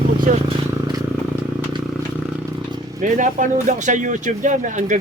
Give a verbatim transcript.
May napanood ako sa YouTube niya, ang